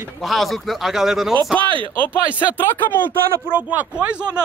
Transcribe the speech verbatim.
O Razuco, a galera não ô, sabe. Ô pai, ô pai, você troca a Montana por alguma coisa ou não?